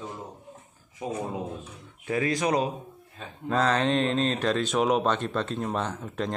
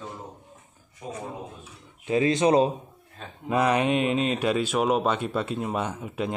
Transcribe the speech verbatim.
Solo. Solo. Dari Solo. Nah, ini ini dari Solo pagi-pagi nyembah udah